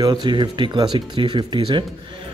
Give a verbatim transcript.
और three fifty classic three fifty से